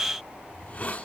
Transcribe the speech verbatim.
(no speech)